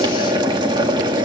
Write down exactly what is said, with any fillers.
(no speech)